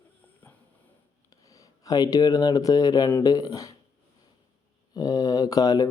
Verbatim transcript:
height വരുന്നിടത്ത് രണ്ട് കാല്